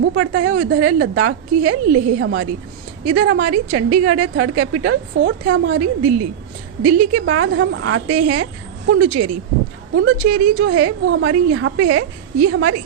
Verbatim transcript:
जम्मू पड़ता है और इधर है लद्दाख की है लेह हमारी। इधर हमारी चंडीगढ़ है थर्ड कैपिटल, फोर्थ है हमारी दिल्ली। दिल्ली के बाद हम आते हैं पुडुचेरी। पुडुचेरी जो है वो हमारी यहाँ पे है, ये हमारी